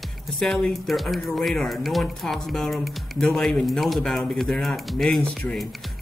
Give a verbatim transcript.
But sadly, they're under the radar. No one talks about them. Nobody even knows about them because they're not mainstream.